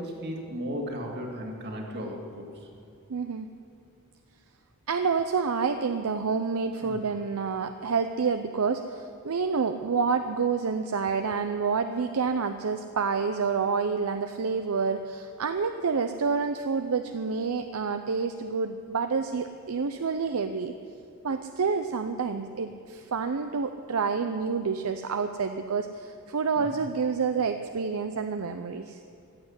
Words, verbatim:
feel more grounded and connect to our roots. Mhm. And also, I think the homemade food is uh, healthier because we know what goes inside and what we can adjust spice or oil and the flavor. Unlike the restaurant food, which may uh, taste good but is u- usually heavy, but still sometimes it's fun to try new dishes outside because food also gives us the experience and the memories.